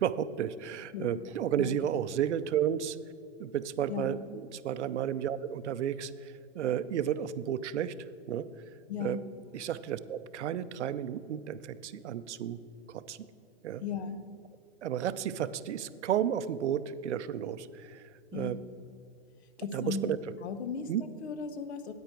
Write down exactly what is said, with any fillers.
Überhaupt nicht. Äh, ich organisiere auch Segelturns, bin zwei, Ja. drei, zwei, dreimal im Jahr unterwegs. Äh, ihr wird auf dem Boot schlecht. Ne? Äh, Ja. Ich sag dir, das dauert keine drei Minuten, dann fängt sie an zu kotzen. Ja? Ja. Aber ratzifatz, die ist kaum auf dem Boot, geht das schon los. Ja. Äh, Gibt es Da da muss man nicht natürlich. Kaugummis Hm? dafür oder sowas?